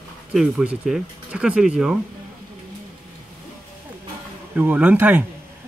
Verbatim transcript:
여기 보이셨지? 착한 소리죠? 요거 런타임